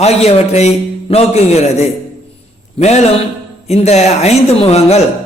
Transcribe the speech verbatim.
ஆகியவற்றை நோக்குகிறது. மேலும் இந்த ஐந்து முகங்கள்